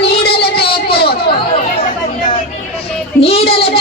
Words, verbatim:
ನೀಡಲೇಬೇಕು ನೀಡಲೇಬೇಕು